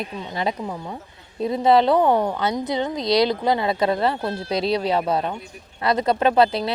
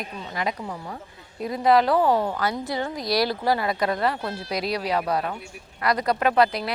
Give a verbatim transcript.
நடக்குமாம்மா. இருந்தாலும் அஞ்சுலேருந்து ஏழுக்குள்ளே நடக்கிறது தான் கொஞ்சம் பெரிய வியாபாரம். அதுக்கப்புறம் பார்த்திங்கன்னா